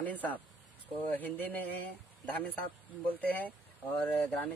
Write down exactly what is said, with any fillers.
धामीन साहब को हिंदी में धामीन साहब बोलते हैं और ग्रामीण